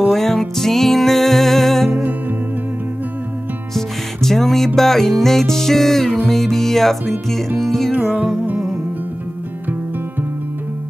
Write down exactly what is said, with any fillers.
emptiness. Tell me about your nature, maybe I've been getting you wrong.